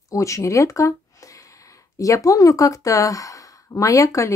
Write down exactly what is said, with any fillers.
очень редко. Я помню, как-то моя коллега